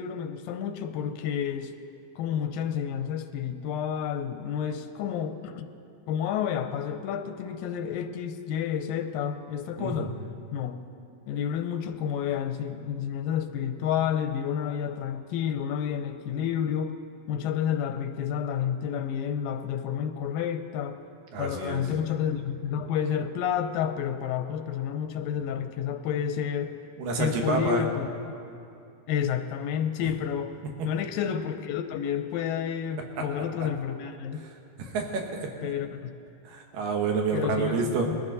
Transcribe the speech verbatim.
Me gusta mucho porque es como mucha enseñanza espiritual, no es como, como, ah, vea, para hacer plata tiene que hacer X, Y, Z, esta cosa, no, el libro es mucho como de enseñanzas espirituales, vive una vida tranquila, una vida en equilibrio, muchas veces la riqueza la gente la mide en la, de forma incorrecta, para la gente muchas veces la riqueza puede ser plata, pero para otras personas muchas veces la riqueza puede ser una salchipapa. Exactamente, sí, pero no en exceso porque eso también puede provocar otras enfermedades. Pero, Ah, bueno, mi pero hermano, sí, listo.